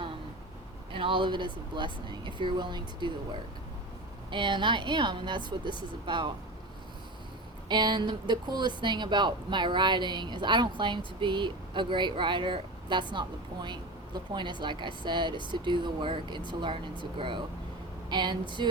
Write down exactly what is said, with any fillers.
Um, and all of it is a blessing if you're willing to do the work. And I am, and that's what this is about. And the coolest thing about my writing is I don't claim to be a great writer. That's not the point. The point is, like I said, is to do the work and to learn and to grow. And to